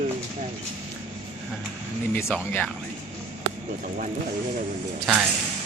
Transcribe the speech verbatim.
ใช่นี่มีสองอย่างเลยตรวจสองวันด้วยไม่ใช่วันเดียวใช่